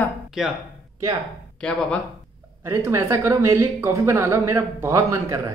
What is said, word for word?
क्या क्या क्या पापा? अरे तुम ऐसा करो, मेरे लिए कॉफी बना लो, मेरा बहुत मन कर रहा है।